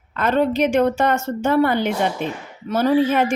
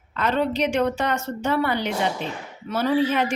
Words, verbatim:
आरोग्य देवता सुद्धा मानले जाते. म्हणून ह्या